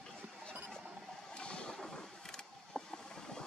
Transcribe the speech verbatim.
(no speech)